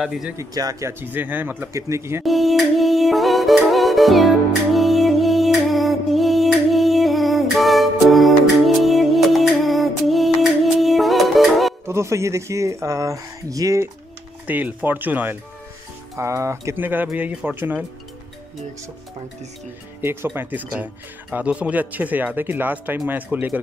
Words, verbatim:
बता दीजिए कि क्या क्या चीज़ें हैं, मतलब कितने की हैं। तो दोस्तों ये देखिए, ये तेल फॉर्चून ऑयल कितने का है भैया? ये फॉर्चून ऑयल ये एक सौ पैंतीस की एक सौ पैंतीस का है। आ, दोस्तों मुझे अच्छे से याद है कि लास्ट टाइम मैं इसको लेकर